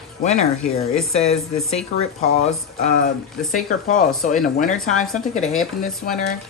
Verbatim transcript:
winter here. It says the sacred pause, uh, the sacred pause. So in the wintertime, something could have happened this winter.